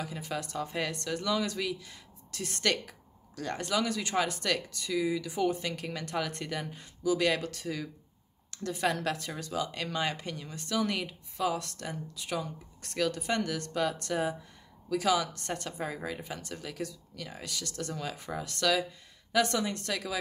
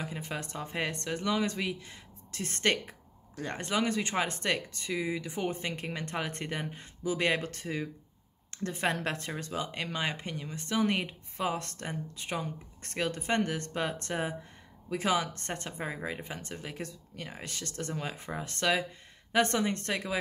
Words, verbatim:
in the first half here. So as long as we to stick, yeah, as long as we try to stick to the forward-thinking mentality, then we'll be able to defend better as well, in my opinion. We still need fast and strong, skilled defenders, but uh, we can't set up very, very defensively because, you know, it just doesn't work for us. So that's something to take away